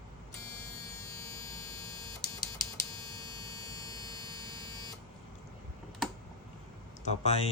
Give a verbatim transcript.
ต่อไป